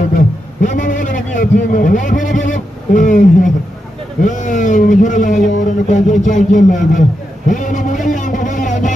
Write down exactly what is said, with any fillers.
Eh, umejua la ya ora ni kwa cha cha